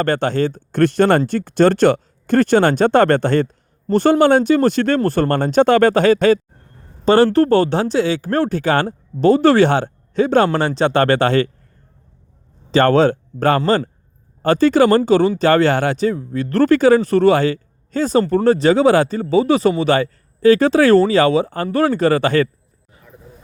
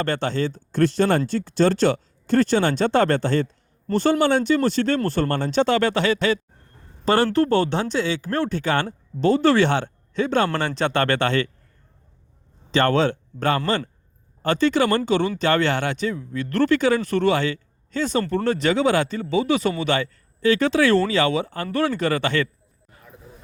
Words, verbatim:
ताब्यात आहेत, ख्रिश्चनांची चर्च ख्रिश्चनांच्या ताब्यात आहेत, मुसलमानांची मशिदी मुसलमानांच्या ताब्यात आहेत. परंतु बौद्धांचे एकमेव ठिकाण बौद्ध विहार हे ब्राह्मणांच्या ताब्यात आहे. त्यावर ब्राह्मण अतिक्रमण करून त्या विहाराचे विद्रुपीकरण सुरू आहे. हे संपूर्ण जगभरातील बौद्ध समुदाय एकत्र येऊन यावर आंदोलन करत आहेत.